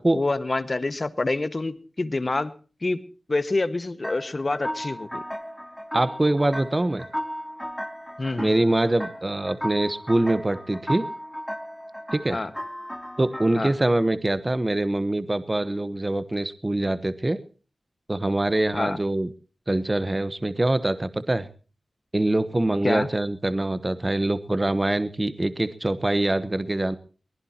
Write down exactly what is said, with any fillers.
वो हनुमान चालीसा पढ़ेंगे तो उनकी दिमाग की वैसे ही अभी से शुरुआत अच्छी होगी। आपको एक बात बताऊं मैं। हम्म। मेरी माँ जब अ, अपने स्कूल में पढ़ती थी, ठीक है, हाँ तो उनके हाँ समय में क्या था, मेरे मम्मी पापा लोग जब अपने स्कूल जाते थे तो हमारे यहाँ हाँ। जो कल्चर है उसमें क्या होता था पता है? इन लोग को क्या? मंगलाचरण करना होता था, इन लोग को रामायण की एक एक चौपाई याद करके जाना